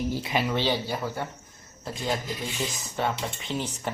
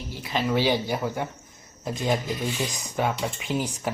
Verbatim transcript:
ખાઈને વયા ગયા હોતા હજી આપણે દઈશ તો આપણે ફિનિશ